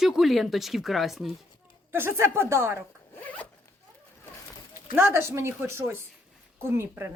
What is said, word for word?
Чокуленточки в красній. То що це подарок. Надо ж мені хоч щось кумі принести.